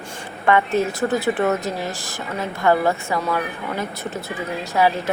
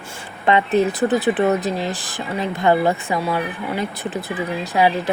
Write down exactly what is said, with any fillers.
পাতিল, ছোট ছোট জিনিস অনেক ভালো লাগছে আমার, অনেক ছোট ছোট জিনিস। আর এটা